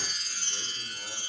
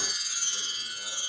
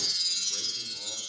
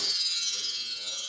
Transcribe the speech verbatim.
Welcome all